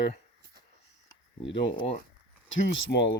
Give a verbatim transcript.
You don't want too small of